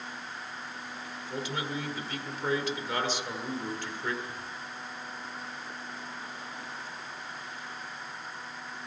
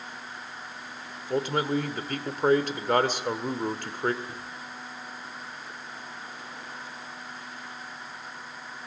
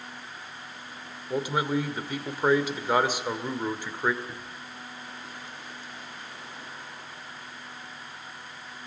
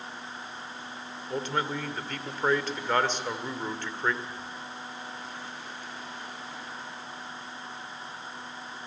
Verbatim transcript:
Ultimately, the people prayed to the goddess Aruru to create